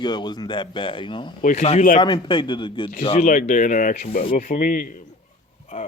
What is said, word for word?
good wasn't that bad, you know. Wait, cause you like Simon Pegg did a good job. Cause you like their interaction, but but for me, I,